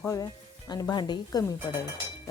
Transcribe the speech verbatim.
व्हाव्या आणि भांडी कमी पडावी.